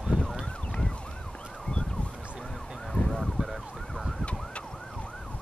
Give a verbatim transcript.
Alright. It's the only thing on the rock that actually burned.